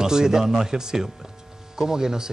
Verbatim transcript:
No, se, no, no ejercido. ¿Cómo que no se